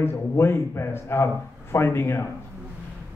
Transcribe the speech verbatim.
It's way past out finding out.